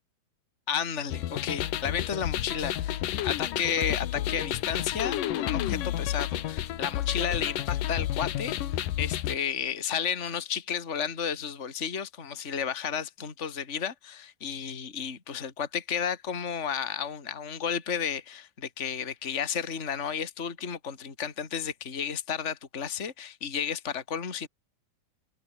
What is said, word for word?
Ándale, ok. Le avientas la mochila. Ataque, ataque a distancia, un objeto pesado. La mochila le impacta al cuate. Este, salen unos chicles volando de sus bolsillos como si le bajaras puntos de vida. Y, y pues el cuate queda como a, a un, a un golpe de, de que, de que ya se rinda, ¿no? Y es tu último contrincante antes de que llegues tarde a tu clase y llegues para colmo sin